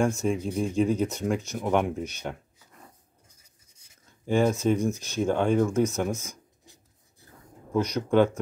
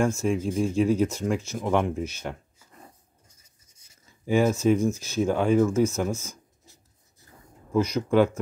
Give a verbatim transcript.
sevgiliyi geri getirmek için olan bir işlem. Eğer sevdiğiniz kişiyle ayrıldıysanız boşluk bıraktığınız